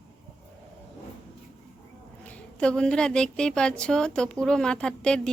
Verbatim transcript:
তো বন্ধুরা দেখতেই পাচ্ছ, তো পুরো মাথাতে